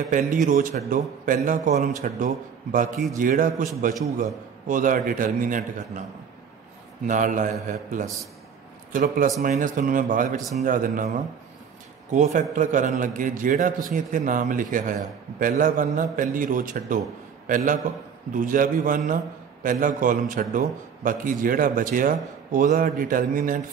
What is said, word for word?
पहली रो छड्डो, पहला कॉलम छड्डो, बाकी जिहड़ा कुछ बचूगा ਉਹਦਾ डिटरमिनेंट करना नाल लाया है प्लस। चलो प्लस माइनस तुहानूं मैं बाद विच समझा दिना वा। को फैक्टर करन लगे जिहड़ा तुसीं इत्थे नाम लिखिया होया पहला वन आ, पहली रो छड्डो, पहला दूजा भी वन आ, पहला कॉलम छड्डो, बाकी जिहड़ा बचिया ਉਹਦਾ डिटरमिनेंट